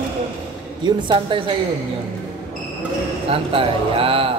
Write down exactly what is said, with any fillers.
Yun, santai sa yun, yun. Santai, ya.